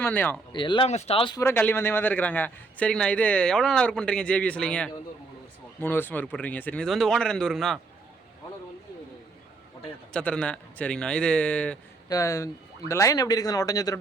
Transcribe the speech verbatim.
பந்தயம் எல்லாம் அவங்க ஸ்டாஃப்ஸ் பூரா கள்ளி பந்தயமாக தான் இருக்கிறாங்க. சரிங்கண்ணா, இது எவ்வளோ நாள் ஒர்க் பண்ணுறீங்க ஜேபிஎஸ்லிங்க? மூணு வருஷமாக ஒர்க் பண்ணுறீங்க. சரிங்க, இது வந்து ஓனர் எந்த ஊருங்கண்ணா? சத்திரந்தேன். சரிங்கண்ணா, இது இந்த லைன் எப்படி இருக்குதுண்ணா? ஒட்டஞ்சத்திரம்